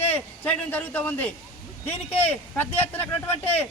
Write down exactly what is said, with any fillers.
చేయడం జరుగుతూ ఉంది. దీనికి పెద్ద ఎత్తున